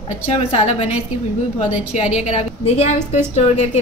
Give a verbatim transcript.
अच्छा मसाला बना है, इसकी खुशबू बहुत अच्छी आ रही है। अगर आप देखिए आप इसको स्टोर करके